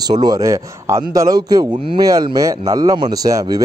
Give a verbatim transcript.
சொல்லுவார். அந்த அளவுக்கு உண்மையாலுமே நல்ல மனுஷன் விவேக்.